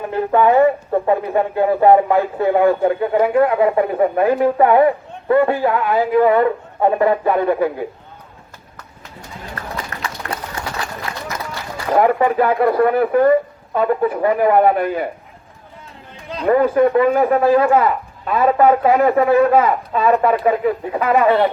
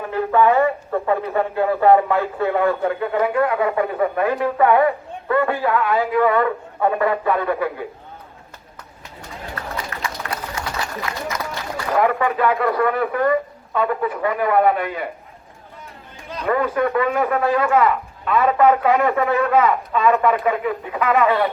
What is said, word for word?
मिलता है तो परमिशन के अनुसार माइक से अलाउ करके करेंगे, अगर परमिशन नहीं मिलता है तो भी यहाँ आएंगे और अनवरत जारी रखेंगे। घर पर जाकर सोने से अब कुछ होने वाला नहीं है। मुंह से बोलने से नहीं होगा, आर पार कहने से नहीं होगा, आर पार करके दिखाना होगा।